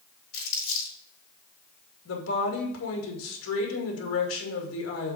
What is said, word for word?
The body pointed straight in the direction of the island.